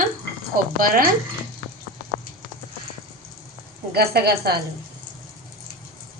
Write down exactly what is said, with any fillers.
కొబ్బరి, గసగసాలు,